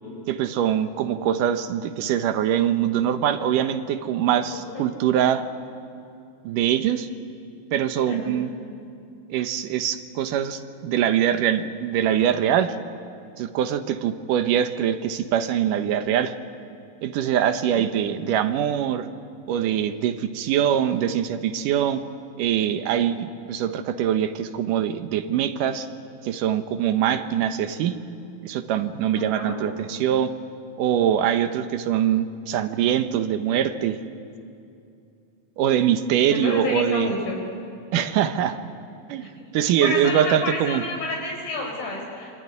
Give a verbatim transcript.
que pues son como cosas de, que se desarrollan en un mundo normal, obviamente con más cultura de ellos, pero son es, es cosas de la vida real, de la vida real, entonces, cosas que tú podrías creer que sí pasan en la vida real. Entonces así hay de, de amor o de, de ficción, de ciencia ficción, eh, hay pues otra categoría que es como de, de mechas, que son como máquinas y así, eso tam- no me llama tanto la atención, o hay otros que son sangrientos, de muerte, o de misterio, no o de... Pues sí, es, es bastante Por eso no común. me llama la atención, ¿sabes?